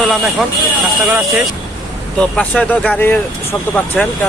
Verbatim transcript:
এখন নাস্তা করা শেষ তো পাঁচশো তো গাড়ির শব্দ পাচ্ছেন।